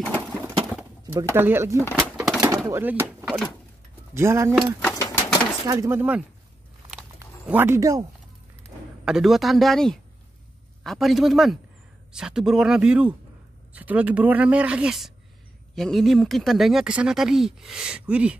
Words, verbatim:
Coba kita lihat lagi yuk. Kita tahu ada lagi. Waduh, jalannya besar sekali teman-teman. Wadidaw, ada dua tanda nih. Apa nih teman-teman? Satu berwarna biru, satu lagi berwarna merah guys. Yang ini mungkin tandanya ke sana tadi. Widih,